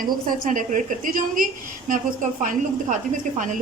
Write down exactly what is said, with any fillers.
Mango के साथ decorate करती जाऊँगी। मैं आपको उसका फाइनल लुक दिखाती हूँ, इसके फाइनल